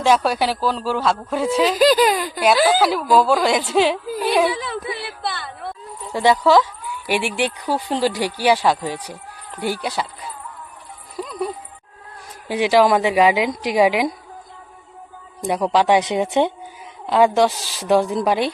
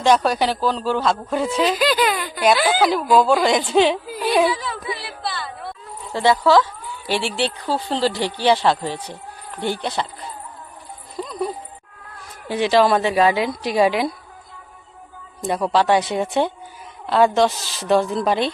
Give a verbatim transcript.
দেখো এখানে কোন গরু হাগু করেছে, এতখানি গোবর হয়েছে। তো দেখো এদিক দিয়ে খুব সুন্দর ঢেকিয়া শাক হয়েছে, ঢেকিয়া শাক। যেটাও আমাদের গার্ডেন, টি গার্ডেন। দেখো পাতা এসে গেছে, আর দশ দশ দিন পরেই